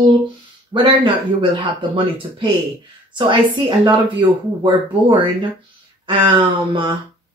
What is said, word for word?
whether or not you will have the money to pay. So I see a lot of you who were born um,